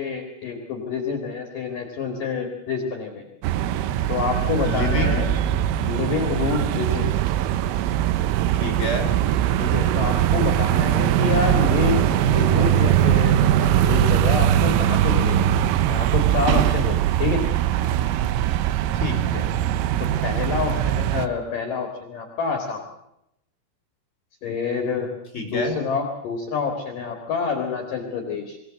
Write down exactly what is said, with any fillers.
एक ब्रिजेज़ हैं ऐसे नेचुरल से ब्रिज बने हुए। तो आपको बताना लिविंग है लिविंग रूम ब्रिजेज़, ठीक है। तो आपको बताना है कि यार ये जगह आपको कहाँ पे आपको चार ऑप्शन हो, ठीक है ठीक है। तो पहला पहला ऑप्शन है आपका आसाम, फिर ठीक है। दूसरा दूसरा ऑप्शन है आपका अरुणाचल प्रदेश,